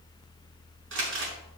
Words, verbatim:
(no speech)